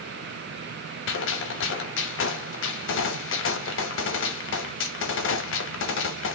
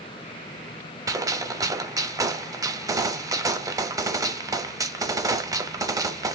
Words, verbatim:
(no speech)